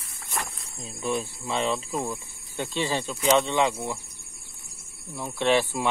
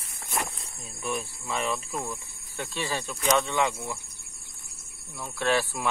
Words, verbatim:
dois, maior do que o outro. Isso aqui, gente, é o piau de lagoa. Não cresce mais.